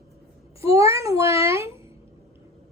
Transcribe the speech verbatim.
four and one.